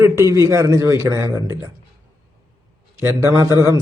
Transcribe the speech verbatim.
T വിക്കാരന് ചോദിക്കണേ ഞാൻ കണ്ടില്ല. എൻ്റെ മാത്രം